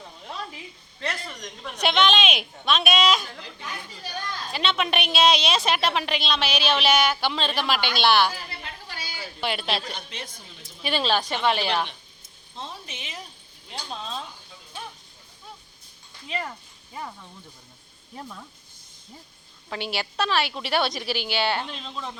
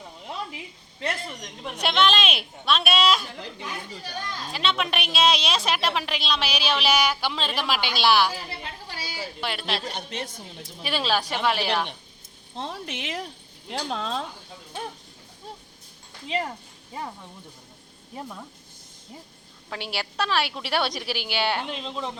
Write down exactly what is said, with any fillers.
செவ்வாழை வாங்க. என்ன பண்றீங்க? ஏன் சேட்டை பண்றீங்களா? நம்ம ஏரியாவில் கம்முன்னு இருக்க மாட்டீங்களா? எடுத்தாச்சு. இதுங்களா செவ்வாழையா? ஏமா இப்போ நீங்கள் எத்தனை நாய்க்குட்டி தான் வச்சிருக்கிறீங்க?